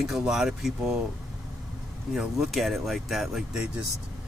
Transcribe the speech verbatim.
think a lot of people, you know, look at it like that, like they just